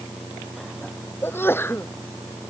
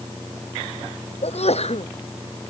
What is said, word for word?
(no speech)